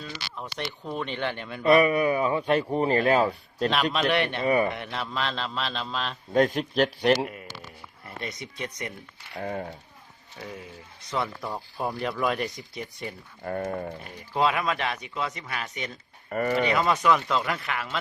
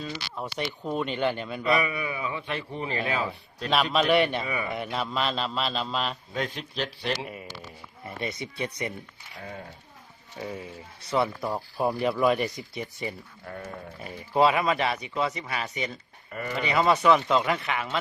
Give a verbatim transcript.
เอาใส่คู่นี่แล้วเนี่ยมันบอกเออเอาใส่คู่นี่แล้วนับมาเลยเนี่ยนับมานับมานับมาได้สิบเจ็ดเซนได้สิบเจ็ดเซนเออเออส่วนตอกพร้อมเรียบร้อยได้สิบเจ็ดเซนเออกอธรรมดาสิกอสิบห้าเซนวันนี้เขามาซ่อนตอกทั้งขางมัน